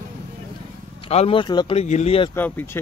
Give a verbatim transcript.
Almost लकड़ी गिली है इसका पीछे।